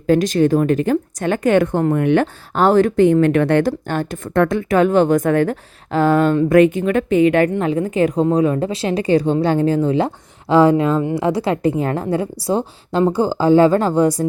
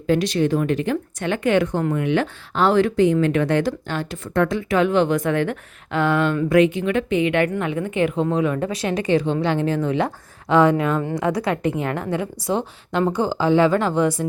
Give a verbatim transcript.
Depend ചെയ്തുകൊണ്ടിരിക്കും. ചില care ഹോമുകളിൽ ആ ഒരു പേയ്മെൻറ്റും, അതായത് ടോട്ടൽ ട്വൽവ് അവേഴ്സ് അതായത് ബ്രേക്കിംഗ് കൂടെ പെയ്ഡായിട്ട് നൽകുന്ന കെയർ ഹോമുകളുണ്ട്. പക്ഷേ എൻ്റെ കെയർ ഹോമിൽ അങ്ങനെയൊന്നുമില്ല, അത് കട്ടിങ്ങാണ്. അന്നേരം സോ നമുക്ക് ലെവൻ അവേഴ്സിൻ്റെ